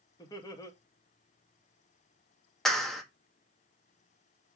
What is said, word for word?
(no speech)